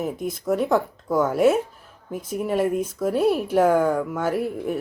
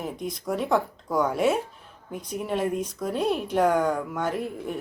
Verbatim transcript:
తీసుకొని పట్టుకోవాలి. మిక్సీ గిన్నెలకు తీసుకొని ఇట్లా మరి